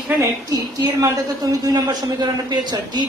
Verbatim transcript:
এখানে টি টি এর মানটা তো তুমি দুই নম্বর সমীকরণে পেয়েছো, ডি